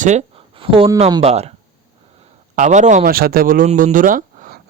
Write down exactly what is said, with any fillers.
হচ্ছে phone number. আবারও আমার সাথে বলুন বন্ধুরা,